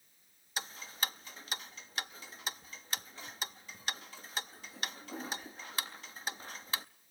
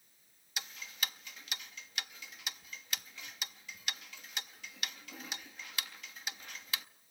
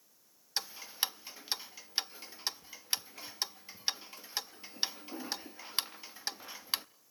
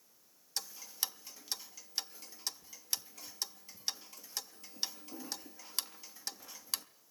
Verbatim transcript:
(no speech)